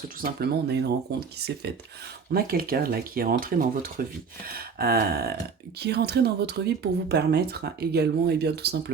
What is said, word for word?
Tout simplement, on a une rencontre qui s'est faite. On a quelqu'un là qui est rentré dans votre vie, euh, qui est rentré dans votre vie pour vous permettre également, et bien tout simplement,